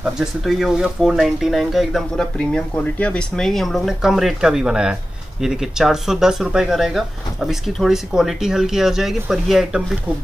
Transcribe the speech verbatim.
अब जैसे तो ये हो गया फोर नाइन्टी नाइन का एकदम पूरा प्रीमियम क्वालिटी। अब इसमें ही हम लोग ने कम रेट का भी बनाया है, ये देखिए चार सौ दस रुपये का रहेगा। अब इसकी थोड़ी सी क्वालिटी हल्की आ जाएगी, पर ये आइटम भी खूब